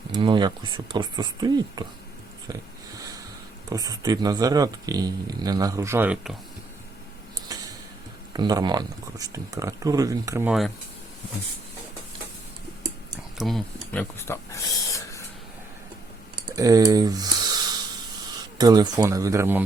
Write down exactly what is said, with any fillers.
Ну, якось просто стоїть, то цей. Просто стоїть на зарядці і не нагружаю, то, то нормально. Коротше, температуру він тримає. Тому якось так. Е, телефона відремонтував.